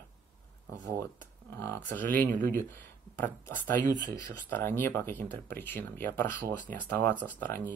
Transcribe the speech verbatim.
Вот. К сожалению, люди остаются еще в стороне по каким-то причинам. Я прошу вас не оставаться в стороне.